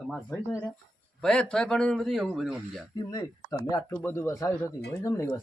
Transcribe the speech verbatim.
તમાર ભાઈ છે રે ભાઈ થોય પણ બધું એવું બધું સમજ્યા એમ નહીં તમે આટલું બધું વસાવ્યું હતું હોય તમને